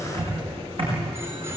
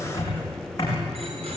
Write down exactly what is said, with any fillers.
(no speech)